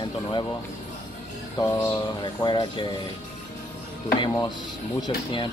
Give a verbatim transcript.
nuevo. Todo recuerda que tuvimos mucho tiempo